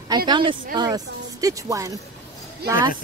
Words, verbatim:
I found a uh, Stitch one last